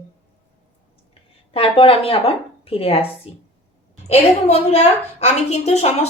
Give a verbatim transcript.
তারপর আমি আবার ফিরে আসছি। এই দেখুন বন্ধুরা, আমি কিন্তু সমস্ত